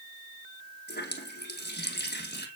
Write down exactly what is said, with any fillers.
(no speech)